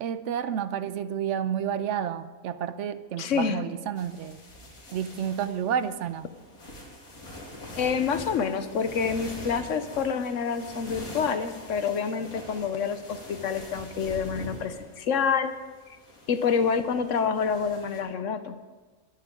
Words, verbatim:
Eterno parece tu día, muy variado. Y aparte te vas Sí, movilizando entre distintos lugares, ¿o no? eh, más o menos, porque mis clases por lo general son virtuales, pero obviamente cuando voy a los hospitales tengo que ir de manera presencial y por igual cuando trabajo lo hago de manera remota.